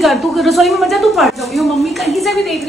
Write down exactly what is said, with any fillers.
कर, तू रसोई में मजा तू पड़ जाऊंगी, मम्मी कहीं से भी देख रही